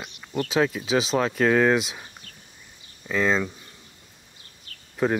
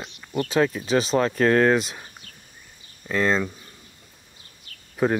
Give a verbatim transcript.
We'll take it just like it is and put it